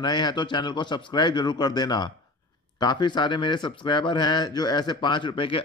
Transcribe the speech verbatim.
नए हैं तो चैनल को सब्सक्राइब जरूर कर देना। काफ़ी सारे मेरे सब्सक्राइबर हैं जो ऐसे पाँच रुपए के